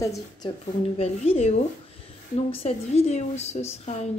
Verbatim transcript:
Addict pour une nouvelle vidéo. Donc cette vidéo ce sera une